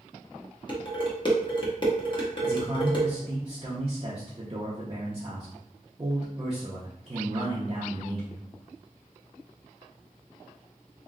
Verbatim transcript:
As he climbed the steep, stony steps to the door of the Baron's house, old Ursula came running down to meet him.